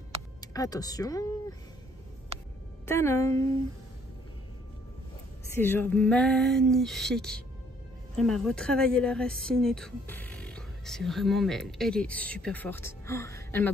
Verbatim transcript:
Attention. Tadam! C'est genre magnifique. Elle m'a retravaillé la racine et tout. C'est vraiment, mais elle, elle est super forte. Elle m'a